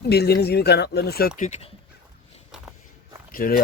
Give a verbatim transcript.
Bildiğiniz gibi kanatlarını söktük. Şöyle